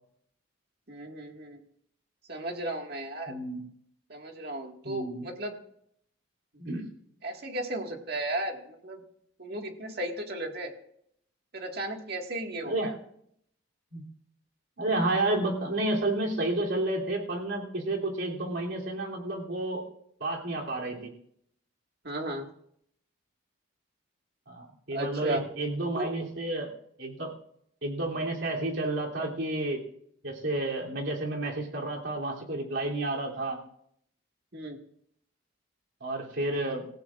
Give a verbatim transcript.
हम्म हम्म हम्म समझ रहा हूँ मैं यार। हम्म, समझ रहा हूँ तो हम्म। मतलब ऐसे कैसे हो सकता है यार, मतलब तुम लोग इतने सही तो चल रहे थे, फिर अचानक कैसे ये हो अरे गया। अरे हाँ यार, बता नहीं, असल में सही तो चल रहे थे, पर ना पिछले कुछ एक दो महीने से ना, मतलब वो बात नहीं आ पा रही थी। हाँ हाँ। हाँ, कि मतलब अच्छा। एक एक दो तो महीने से एक दो एक दो महीने से ऐसे ही चल रहा था कि जैसे मैं जैसे मैं मैसेज कर रहा था, वहां से कोई रिप्लाई नहीं आ रहा था। हम्म और फिर